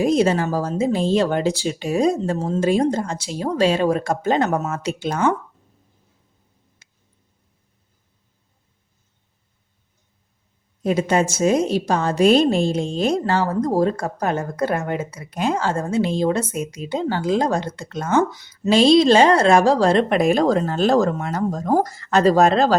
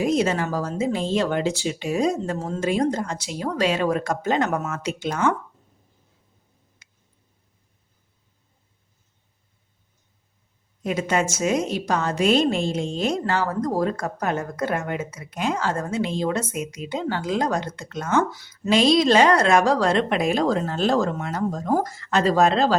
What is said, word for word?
இதை நம்ம வந்து நெய்யை வடிச்சிட்டு இந்த முந்திரியும் திராட்சையும் வேற ஒரு கப்பில் நம்ம மாற்றிக்கலாம். எடுத்தாச்சு. இப்போ அதே நெய்யிலேயே நான் வந்து ஒரு கப் அளவுக்கு ரவை எடுத்திருக்கேன். அதை வந்து நெய்யோடு சேர்த்திட்டு நல்லா வறுத்துக்கலாம். நெய்யில் ரவை வறுப்படையில் ஒரு நல்ல ஒரு மணம் வரும். அது வர